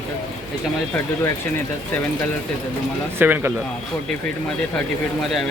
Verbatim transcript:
त्याच्यामध्ये thirty two action येतात, सेवन colours येतात तुम्हाला. सेवन कलर फोर्टी फीटमध्ये थर्टी फीटमध्ये